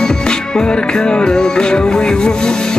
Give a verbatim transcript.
What a coward, but we won't.